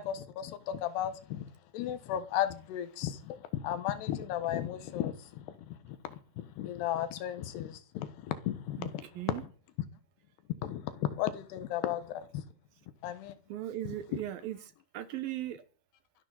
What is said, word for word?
us to also talk about healing from heartbreaks and managing our emotions in our twenties. Okay. What do you think about that? I mean, Well, is it, yeah, it's actually